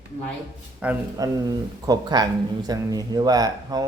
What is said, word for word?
ไหมอันอันขบขังจังนี่หรือว่าเฮา